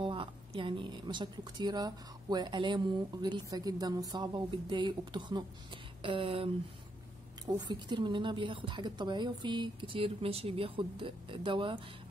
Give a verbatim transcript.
هو يعني مشاكله كتيرة وآلامه غلسة جدا وصعبة وبتضايق وبتخنق، وفي كتير مننا بياخد حاجات طبيعية وفي كتير ماشي بياخد دواء